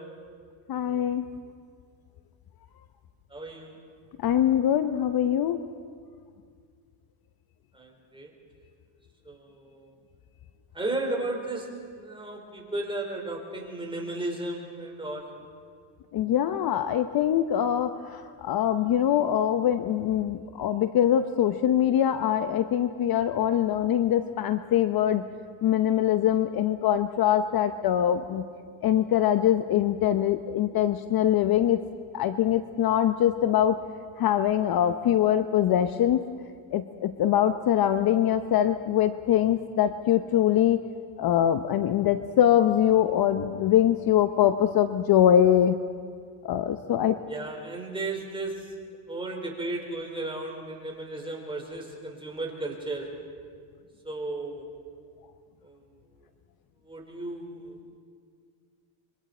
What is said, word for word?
Hi, How are you? I'm good. How are you? I'm great. So, have you heard about this? Now people are adopting minimalism and all. Yeah, I think uh, um, you know uh, when mm, uh, because of social media, I, I think we are all learning this fancy word minimalism in contrast that uh, encourages inten- intentional living. It's I think it's not just about having uh, fewer possessions. It's it's about surrounding yourself with things that you truly uh, I mean that serves you or brings you a purpose of joy. Uh, so I Yeah, and there's this whole debate going around minimalism versus consumer culture. So, um, would you